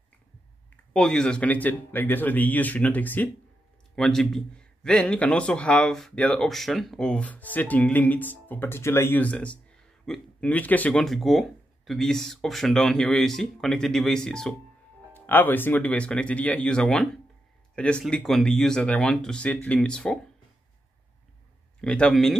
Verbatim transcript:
all users connected like this, so the use should not exceed one G B. Then you can also have the other option of setting limits for particular users, in which case you're going to go to this option down here where you see connected devices. So I have a single device connected here, user one. So I just click on the user that I want to set limits for. You might have many.